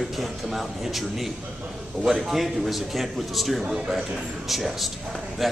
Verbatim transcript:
It can't come out and hit your knee. But what it can't do is it can't put the steering wheel back into your chest. That